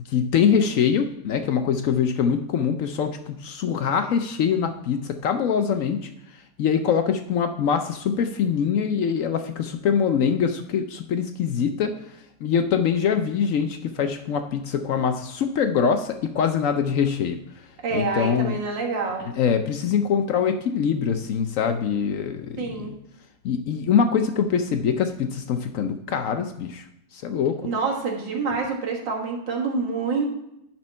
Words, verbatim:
que tem recheio, né? Que é uma coisa que eu vejo que é muito comum, o pessoal, tipo, surrar recheio na pizza cabulosamente, e aí coloca, tipo, uma massa super fininha, e aí ela fica super molenga, super, super esquisita. E eu também já vi gente que faz, tipo, uma pizza com a massa super grossa e quase nada de recheio. É, então, aí também não é legal. É, precisa encontrar o equilíbrio, assim, sabe? Sim. E, e uma coisa que eu percebi é que as pizzas estão ficando caras, bicho. Isso é louco. Nossa, demais, o preço tá aumentando muito.